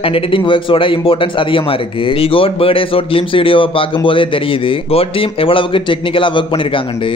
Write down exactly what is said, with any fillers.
And editing ஒர்க்ஸோட importance அதிகமா இருக்கு. தி code birthday shot glimpse வீடியோவை பார்க்கும்போதே தெரியுது கோட் டீம் எவ்வளவுக்கு டெக்னிக்கலா ஒர்க் பண்ணிருக்காங்க.